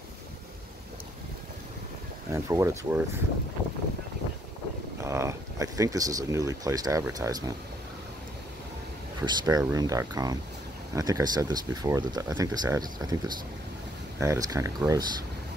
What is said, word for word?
And for what it's worth, uh, I think this is a newly placed advertisement for spare room dot com. And I think I said this before, that I think this ad, I think this ad is kind of gross.